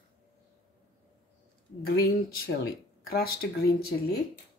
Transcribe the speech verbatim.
green chili, crushed green chili.